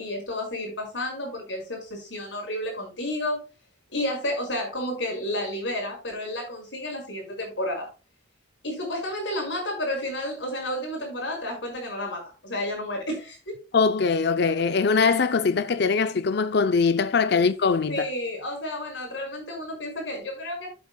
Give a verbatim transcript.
y esto va a seguir pasando porque él se obsesiona horrible contigo y hace, o sea, como que la libera, pero él la consigue en la siguiente temporada. Y supuestamente la mata, pero al final, o sea, en la última temporada te das cuenta que no la mata, o sea, ella no muere. Ok, ok. Es una de esas cositas que tienen así como escondiditas para que haya incógnita. Sí, o sea, bueno, realmente uno piensa que, yo creo que